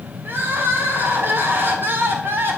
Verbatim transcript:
(no speech)